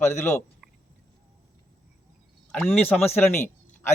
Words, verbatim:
పరిధిలో అన్ని సమస్యలని